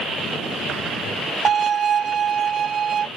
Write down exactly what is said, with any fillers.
(no speech)